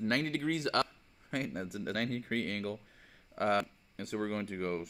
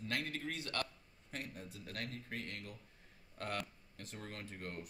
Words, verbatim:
ninety degrees up, right? That's a ninety degree angle. Uh, and so we're going to go